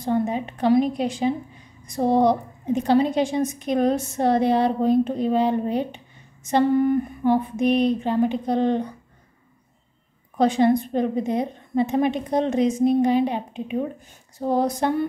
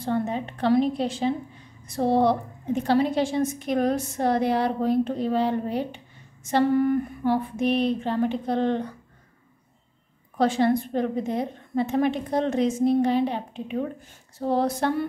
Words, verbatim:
on that communication. So the communication skills uh, they are going to evaluate some of the grammatical questions will be there, mathematical reasoning and aptitude. So some